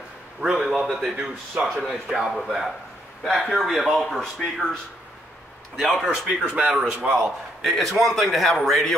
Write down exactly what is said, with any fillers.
Really love that they do such a nice job with that. Back here we have outdoor speakers. The outdoor speakers matter as well. It's one thing to have a radio